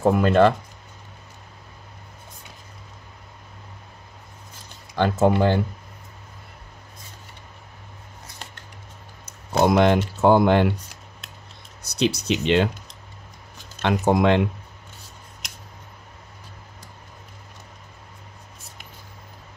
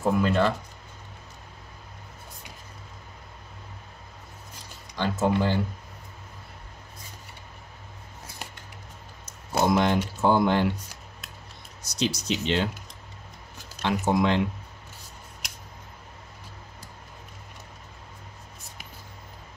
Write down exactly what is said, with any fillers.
comment nữa, uncomment, comment, comment, skip skip je, uncomment,